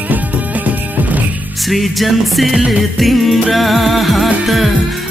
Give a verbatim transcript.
सृजनशील तिम्रा हात